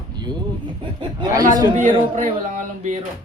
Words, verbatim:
Yun. Walang halong biro, pre. Walang halong biro.